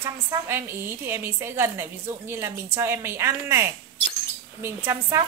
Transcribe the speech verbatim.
chăm sóc em ý thì em ý sẽ gần này. Ví dụ như là mình cho em ấy ăn này, mình chăm sóc